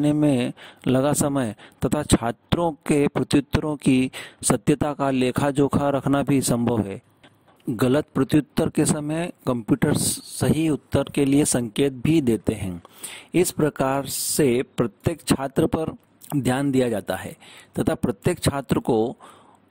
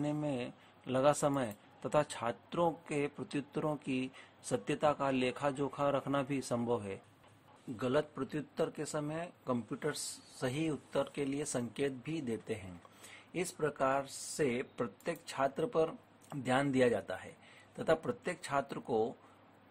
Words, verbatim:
में लगा समय तथा छात्रों के प्रत्युत्तरों की सत्यता का लेखा जोखा रखना भी संभव है। गलत प्रत्युत्तर के समय कंप्यूटर सही उत्तर के लिए संकेत भी देते हैं। इस प्रकार से प्रत्येक छात्र पर ध्यान दिया जाता है तथा प्रत्येक छात्र को